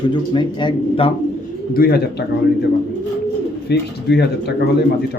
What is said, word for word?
সুযোগ নেই, একদম দুই হাজার টাকা হলে নিতে পারবেন। ফিক্সড দুই হাজার টাকা হলে মাটিটা